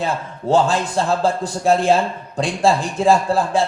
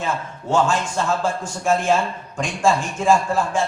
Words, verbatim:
Wahai sahabatku sekalian, perintah hijrah telah datang.